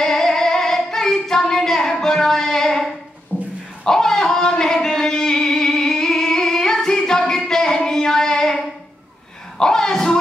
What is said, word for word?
कई चानने बनाए ओए हाँ ने दिली असी जगते नहीं आए ओए